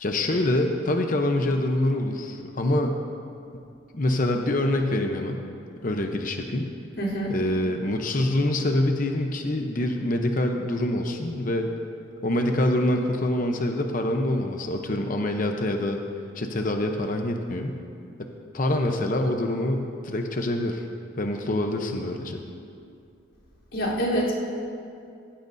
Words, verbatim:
Ya şöyle, tabii ki alamayacağı durumlar olur. Ama mesela bir örnek vereyim hemen. Öyle giriş yapayım. Hı hı. Ee, mutsuzluğunun sebebi diyelim ki bir medikal durum olsun ve o medikal durumdan kurtulamamanın sebebi de paranın olmaması. Atıyorum ameliyata ya da işte tedaviye paran yetmiyor. E, para mesela o durumu direkt çözebilir ve mutlu olabilirsin böylece. Ya evet